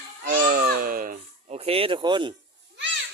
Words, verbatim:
เออโอเคทุกคน